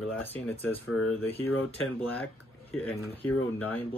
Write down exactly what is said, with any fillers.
For last scene, it says for the hero ten black and hero nine black.